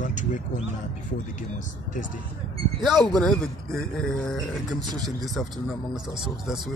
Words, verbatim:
Want to work on uh, before the game was Thursday? Yeah, we're gonna have a, a, a game session this afternoon amongst ourselves. That's where